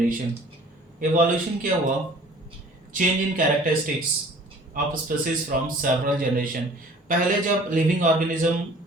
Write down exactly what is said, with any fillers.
Evolution क्या हुआ? Change in characteristics of species from several generation. पहले जब लिविंग ऑर्गेनिज्म